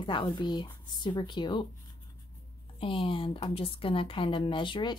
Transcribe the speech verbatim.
That would be super cute. And I'm just gonna kind of measure it